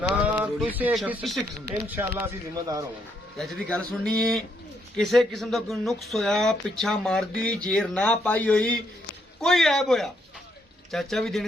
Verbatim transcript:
इंशाअल्लाह ਅਸੀਂ ਜ਼ਿੰਮੇਦਾਰ ਹੋਵਾਂਗੇ। ਜਿਹੜੀ ਗੱਲ ਸੁਣਨੀ ਹੈ ਕਿਸੇ ਕਿਸਮ ਦਾ ਕੋਈ ਨੁਕਸ ਹੋਇਆ, ਪਿੱਛਾ ਮਾਰਦੀ, ਜੇਰ ਨਾ ਪਾਈ ਹੋਈ, ਕੋਈ ਐਬ ਹੋਇਆ, ਚਾਚਾ ਵੀ